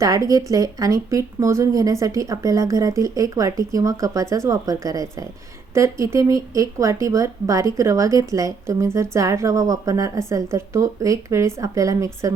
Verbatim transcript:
ताट घेतले आणि पीठ मोजून घेण्यासाठी आपल्याला घरातील एक वाटी किंवा कपाचाच वापर करायचा आहे। तर इथे मी एक वाटीभर बारीक रवा घेतला आहे। तुम्ही जर जाड रवा वापरणार असाल तर तो एक वेळेस आपल्याला मिक्सर